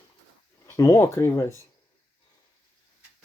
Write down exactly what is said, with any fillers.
Мокрий весь.